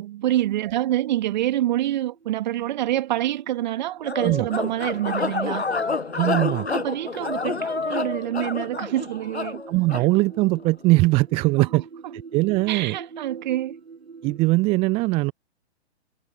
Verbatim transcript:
புரியுது. அதாவது நீங்க வேறு மொழி நபர்களோட நெறைய பழகியிருக்கிறதுனால, உங்களுக்கு அது சுலபமா தான் இருந்தது இல்லைங்களா? ஆமா. அப்ப வீட்ல உங்க பெற்றோர்களோட நிலைமை என்னன்னு கொஞ்சம் சொல்லுங்களேன்? ஆமாங்க. அவங்களுக்கு தான் இப்ப பிரச்சனைன்னு பார்த்துக்கோங்களேன். ஏன்னா, ஓகே. இது வந்து என்னன்னா, நான்